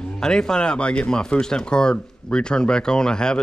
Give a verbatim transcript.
I need to find out about getting my food stamp card returned back on. I have it.